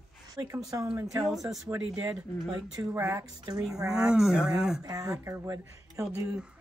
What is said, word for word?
He comes home and tells us what he did, mm-hmm. like two racks, three racks, or out back, or what he'll do.